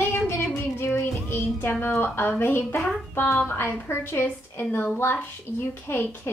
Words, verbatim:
Today I'm going to be doing a demo of a bath bomb I purchased in the Lush U K Kitchen.